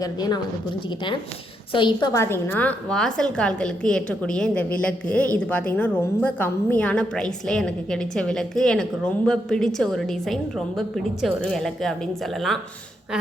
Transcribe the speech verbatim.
நான் வந்து புரிஞ்சுக்கிட்டேன். ஸோ இப்போ பார்த்தீங்கன்னா வாசல் கால்களுக்கு ஏற்றக்கூடிய இந்த விளக்கு இது பார்த்திங்கன்னா ரொம்ப கம்மியான ப்ரைஸில் எனக்கு கிடைச்ச விளக்கு. எனக்கு ரொம்ப பிடிச்ச ஒரு டிசைன், ரொம்ப பிடிச்ச ஒரு விளக்கு அப்படின்னு சொல்லலாம்.